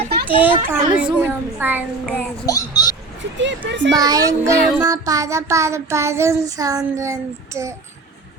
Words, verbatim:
பயங்கரமா பத பத பதன்னு சவுண்ட் வந்துச்சு.